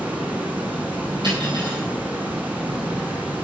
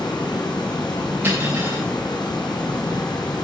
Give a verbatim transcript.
(no speech)